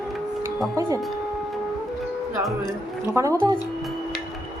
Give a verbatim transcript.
টক হয়েছে? দোকানে কোথাও হয়েছে?